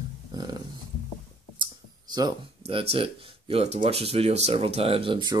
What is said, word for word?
Um, so, that's it. You'll have to watch this video several times, I'm sure.